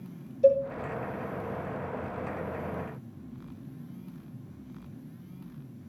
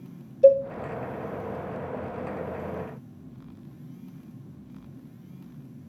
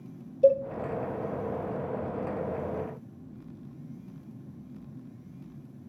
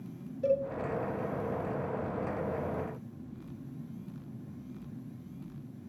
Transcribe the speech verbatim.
(no speech)